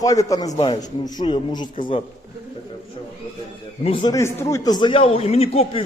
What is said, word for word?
Славі-то не знаєш, ну що я можу сказати? Ну зареєструйте заяву і мені копію